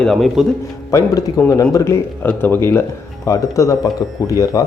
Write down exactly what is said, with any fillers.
இது அமைப்பது பயன்படுத்திக்கோங்க நண்பர்களே. அடுத்த வகையில் அடுத்ததாக பார்க்கக்கூடிய ராசி